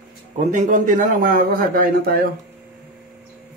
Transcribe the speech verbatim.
Konting-konti na lang mga kasa, kain na tayo.